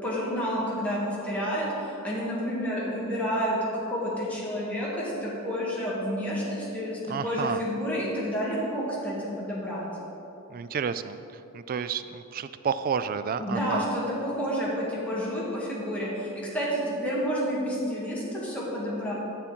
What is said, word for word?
По журналу, когда повторяют, они, например, выбирают какого-то человека с такой же внешностью или с такой же Ага. фигурой, и тогда легко, кстати, подобрать. Ну, интересно. Ну, то есть, ну, что-то похожее, да? Да, Ага. что-то похожее по типажу и по фигуре. И, кстати, теперь можно и без стилиста всё подобрать.